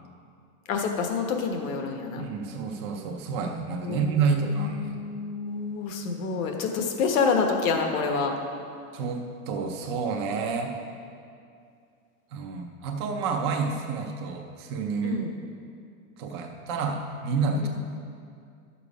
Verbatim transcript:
あ、そっか、その時にもよるんやな。うん、そうそうそう、そうやな。なんか年代とかあんねん。おー、すごい。ちょっとスペシャルな時やな、これは。ちょっと、そうね。うん。あと、まあ、ワイン好きな人数人うん。とかやったら、みんなで